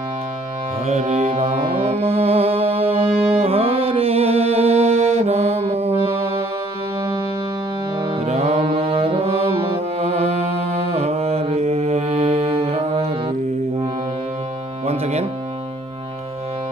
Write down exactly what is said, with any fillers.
Hare Rama, Hare Rama, Rama Rama, Hare Hare. Once again.